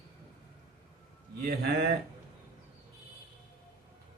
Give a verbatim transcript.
ये हैं